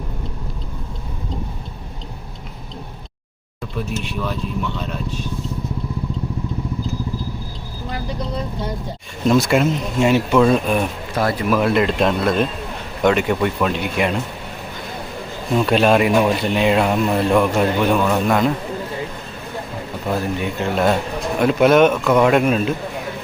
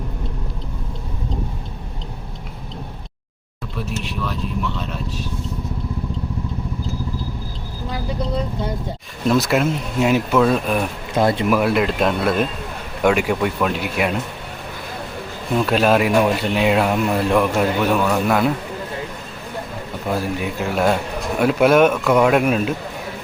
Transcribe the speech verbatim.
छत्रपती शिवाजी महाराज. നമസ്കാരം. ഞാനിപ്പോൾ താജ്മഹലിൻ്റെ അടുത്താണുള്ളത്. അവിടേക്ക് പോയിക്കൊണ്ടിരിക്കുകയാണ്. നമുക്കെല്ലാം അറിയുന്ന പോലെ തന്നെ ഏഴാം ലോക അത്ഭുതങ്ങളൊന്നാണ്. അപ്പോൾ അതിൻ്റെയൊക്കെയുള്ള അതിൽ പല കവാടങ്ങളുണ്ട്.